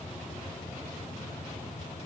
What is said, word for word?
(no speech)